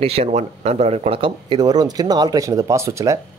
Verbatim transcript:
Technician one நண்பர்களுக்கு வணக்கம். இது ஒரு சின்ன ஆல்ட்ரேஷன் இது பாஸ் சுவிட்சில்.